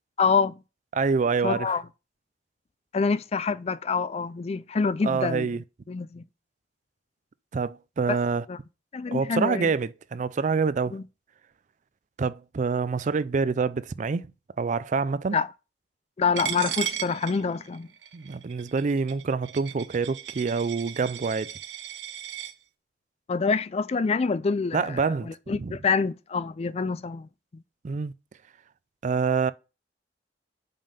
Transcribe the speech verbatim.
آه. أيوه، أيوه عارفها. طبعًا. أنا نِفْسي أحبك آه، آه، دي حلوة آه جدًا هي. الأغنية دي. طب بس أغاني هو حلوة بصراحة يعني. جامد، يعني هو بصراحة جامد أوي. إمم. طب مسار إجباري طيب بتسمعيه أو عارفاه عامةً؟ لأ، لا، لأ ما أعرفوش الصراحة، مين ده أصلًا؟ أنا بالنسبة لي ممكن أحطهم فوق كايروكي أو جامبو عادي. هو ده واحد أصلًا يعني والّا دول لأ band. والّا دول band آه بيغنوا سوا؟ إمم. آآ